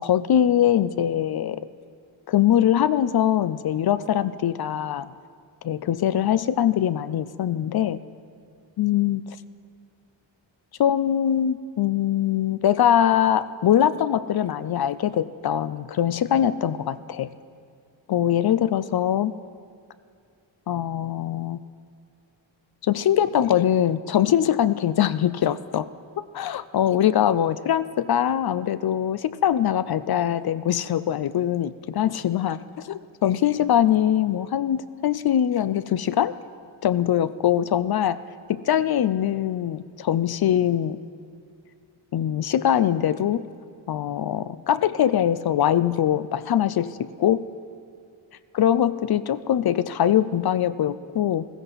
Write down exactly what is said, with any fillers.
거기에 인제 근무를 하면서 인제 유럽 사람들이랑 이렇게 교제를 할 시간들이 많이 있었는데 음 좀 음 내가 몰랐던 것들을 많이 알게 됐던 그런 시간이었던 것 같아. 뭐 예를 들어서 어 좀 신기했던 거는 점심시간이 굉장히 길었어. 어 우리가 뭐 이제 프랑스가 아무래도 식사 문화가 발달된 곳이라고 알고는 있긴 하지만 점심시간이 뭐 한 두 한 시간에서 두 시간 정도였고 정말 직장에 있는 점심 음 시간인데도 어 카페테리아에서 와인도 마 사 마실 수 있고 그런 것들이 쪼끔 되게 자유분방해 보였고